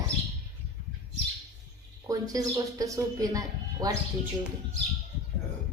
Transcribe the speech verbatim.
कोणतीच गोष्ट सोपी नाही वाटते तेवढी.